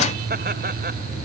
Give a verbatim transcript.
(no speech)